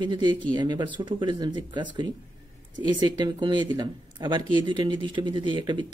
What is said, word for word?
যদি কি আমি আবার ছোট করে যদি কাজ করি এই সাইডটা আমি কমিয়ে দিলাম আবার কি এই দুইটা নির্দিষ্ট বিন্দু দিয়ে একটা বৃত্ত